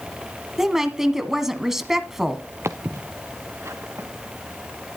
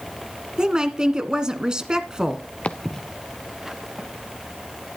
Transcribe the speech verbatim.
They might think it wasn't respectful.